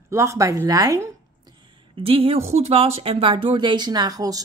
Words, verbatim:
lag bij de lijm. Die heel goed was en waardoor deze nagels